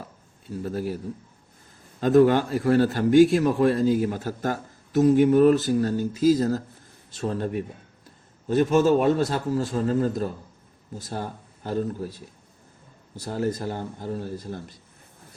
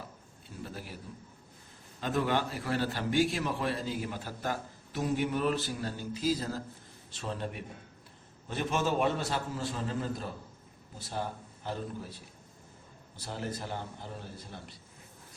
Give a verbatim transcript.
inbadagi adum aduga aikoina thambiki makoi anigi mathakta tunggi mirol singna ningthi jana sonabiba hoji phoda wal ma sapumna sonam nadro Musa Harun koise Musa alayhi salam Harun alayhi salam